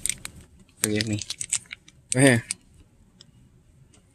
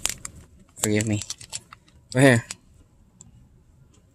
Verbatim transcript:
Forgive me. Right here.